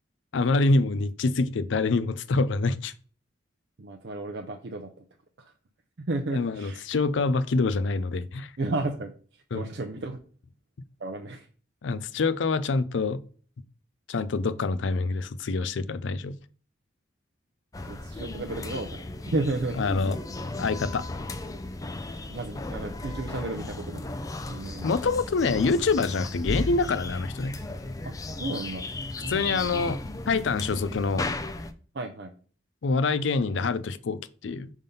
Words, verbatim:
あまりにもニッチすぎて誰にも伝わらないけまあ、つまり俺がバキドだったってことか。ど。いやまあ、あの土岡はバキドウじゃないので、いや、そう俺ちょっと見たことわかんない。あの土岡はちゃんと、ちゃんとどっかのタイミングで卒業してるから大丈夫。土岡が出てくるのあの、相方。まず、なんか YouTube チャンネル見たことですか。もともとね、YouTuber じゃなくて芸人だからね、あの人ね。そうなんだ。普通にあの、タイタン所属のはいはい。お笑い芸人で春と飛行機っていう